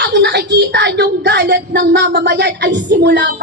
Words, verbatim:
ang nakikita niyong galit ng mamamayan ay simula pa